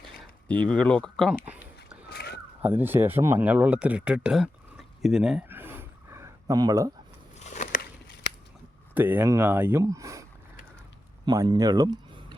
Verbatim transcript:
ജീവികളൊക്കെ കാണും. അതിനുശേഷം മഞ്ഞൾ വെള്ളത്തിലിട്ടിട്ട് ഇതിനെ നമ്മൾ തേങ്ങായും മഞ്ഞളും